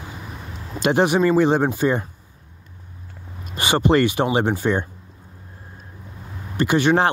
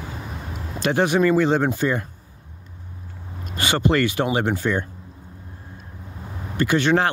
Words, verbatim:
That doesn't mean we live in fear. So please don't live in fear. Because you're not